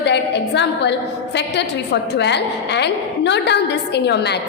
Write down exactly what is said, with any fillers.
that example factor three for twelve and note down this in your math.